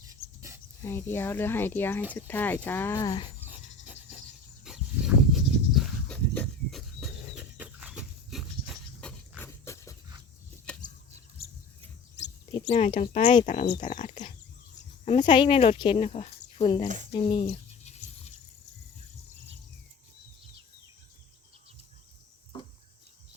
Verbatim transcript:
ให้เดียวหรือให้เดียวให้สุดท้ายจ้าทิศหน้าจังไปตลาดตลาดกันเอามาใส่อีกในรถเข็นนะคะฝุ่นแต่ไม่มีอยู่